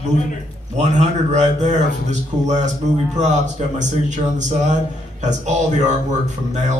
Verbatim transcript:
Movie one hundred right there for this cool ass movie prop. It's got my signature on the side. Has all the artwork from Nail.